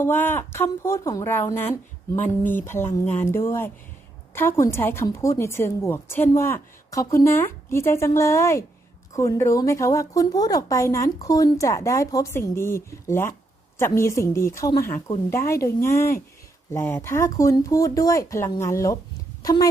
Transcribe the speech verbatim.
ว่าคำพูดของเรานั้นมันมีพลังงานด้วยถ้าคุณใช้คำพูดในเชิงบวกเช่นว่าขอบคุณนะดีใจจังเลยคุณรู้ไหมคะว่าคุณพูดออกไปนั้นคุณจะได้พบสิ่งดีและจะมีสิ่งดีเข้ามาหาคุณได้โดยง่ายและถ้าคุณพูดด้วยพลังงานลบทำไม